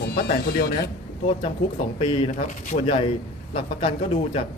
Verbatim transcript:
ของป้าแตนคนเดียวนะโทษจำคุกสองปีนะครับส่วนใหญ่หลักประกันก็ดูจาก